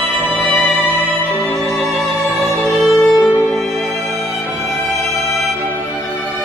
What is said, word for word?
(no speech)